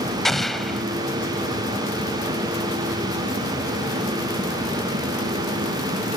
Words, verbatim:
(no speech)